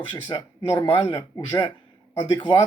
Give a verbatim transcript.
нормально, уже адекватно.